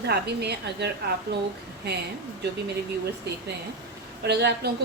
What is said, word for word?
Dhabi में अगर आप लोग हैं जो भी मेरे व्यूअर्स देख रहे हैं और अगर आप लोगों को